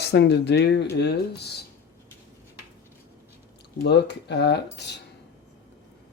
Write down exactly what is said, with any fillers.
Next thing to do is look at